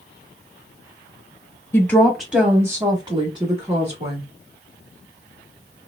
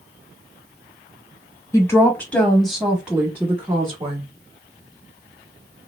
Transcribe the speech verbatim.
He dropped down softly to the causeway.